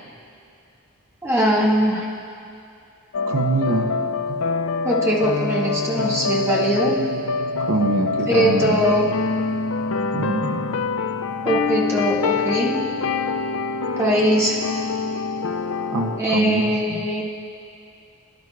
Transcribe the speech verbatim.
Ah, Comida, ok, voy a poner esto, no sé si es válido. comida, ¿qué Objeto, comida? Mm, objeto, ok. País, ah, comida. eh,